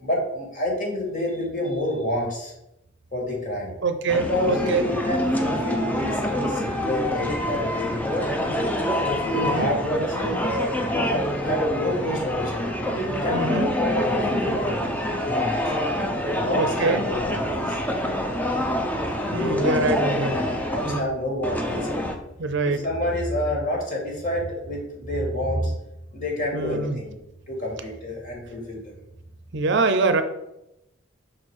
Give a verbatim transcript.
but I think there will be more wants for the crime Okay, because okay. uh, traffic needs uh, security and the more traffic if you have the security uh, you have a more post opportunity you can uh, uh, uh, wants Okay. can be increased. You Yeah, right. have which have no boundaries. If Right. someone is uh, not satisfied with their wants, they can do Hmm. anything to complete uh, and fulfill them. Yeah, you are